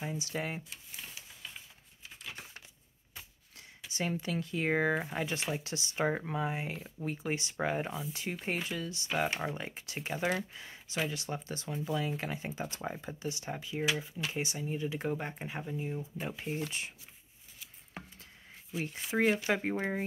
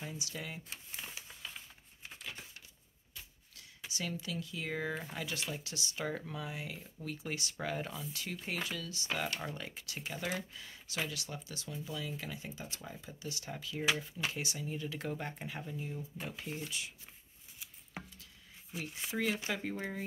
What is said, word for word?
Day. Same thing here. I just like to start my weekly spread on two pages that are like together. So I just left this one blank, and I think that's why I put this tab here if, in case I needed to go back and have a new note page. Week three of February.